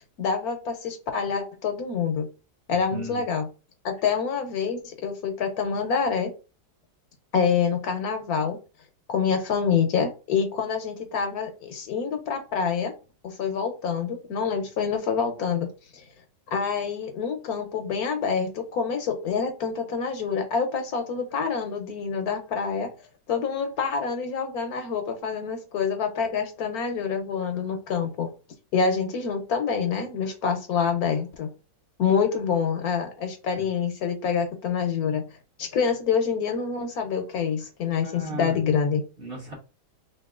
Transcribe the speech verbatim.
Dava para se espalhar para todo mundo. Era muito Hum. legal. Até uma vez eu fui para Tamandaré, eh, no carnaval, com minha família, e quando a gente estava indo para a praia, ou foi voltando, não lembro se foi indo ou foi voltando, aí num campo bem aberto, começou, era tanta tanajura, aí o pessoal tudo parando de indo da praia, todo mundo parando e jogando a roupa, fazendo as coisas para pegar as tanajuras voando no campo. E a gente junto também, né? No espaço lá aberto. Muito bom a, a experiência de pegar com tanajura. As crianças de hoje em dia não vão saber o que é isso, que nasce em cidade Ah, grande. não sabe.